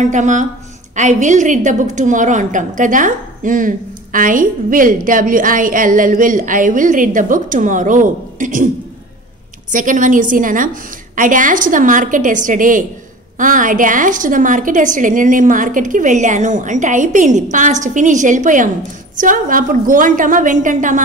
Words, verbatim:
అంటామా? I will read the book tomorrow అంటాం కదా. I will, W I L L will, I will read the book tomorrow. Second one you see నానా, I dashed the market yesterday. I dashed the market yesterday, నేను నేను మార్కెట్కి వెళ్ళాను అంటే అయిపోయింది, పాస్ట్, ఫినిష్, వెళ్ళిపోయాము. సో అప్పుడు గో అంటామా వెంట్ అంటామా?